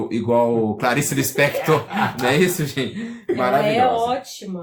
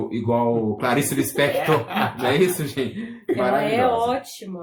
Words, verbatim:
igual Clarice Lispector, não é isso, gente? Ela é ótima.